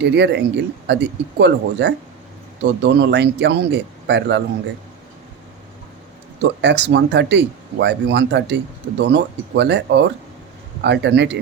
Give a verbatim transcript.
Interior angle यदि equal हो जाए तो दोनों लाइन क्या होंगे, पैरेलल होंगे। तो x वन थर्टी, y भी वन थर्टी, तो दोनों इक्वल है और अल्टरनेट